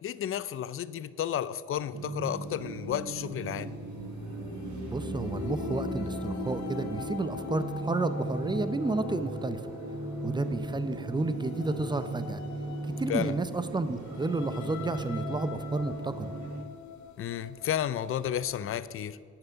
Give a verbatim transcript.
ليه الدماغ في اللحظات دي بتطلع الأفكار مبتكرة أكتر من وقت الشغل العادي؟ بص، هو المخ وقت الاسترخاء كده بيسيب الأفكار تتحرك بحرية بين مناطق مختلفة، وده بيخلي الحلول الجديدة تظهر فجأة. كتير من فعلا. الناس أصلا بيستغلوا اللحظات دي عشان يطلعوا بأفكار مبتكرة. امم فعلا الموضوع ده بيحصل معايا كتير.